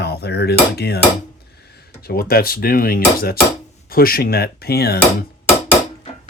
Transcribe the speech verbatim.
Now, there it is again. So what that's doing is that's pushing that pin